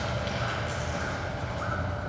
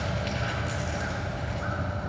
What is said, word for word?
(no speech)